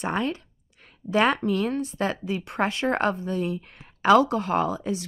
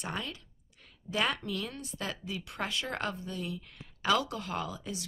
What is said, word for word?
side, that means that the pressure of the alcohol is